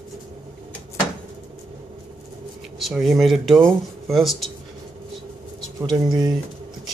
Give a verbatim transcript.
So he made a dough first, putting the